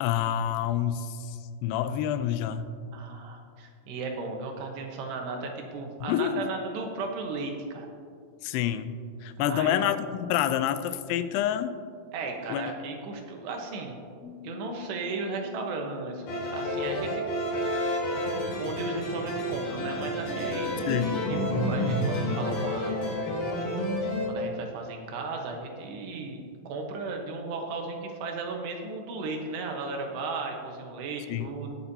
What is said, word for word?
Há uns nove anos já. Ah, e é bom, viu? Uma caixinha de som na nata é tipo. A nata é nata do próprio leite, cara. Sim. Mas não é Aí, nata comprada, é nata feita. é, cara, Ué, aqui custa. Assim, eu não sei o restaurante, mas assim a gente. Onde os restaurantes compram, né? Mas aqui, sim. tipo, a gente quando fala uma- quando a gente vai fazer em casa, a gente compra de um localzinho que faz ela mesmo do leite, né? A galera vai, cozinha o leite, Sim. tudo.